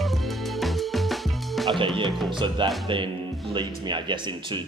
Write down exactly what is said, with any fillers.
Okay, yeah, cool. So that then leads me, I guess, into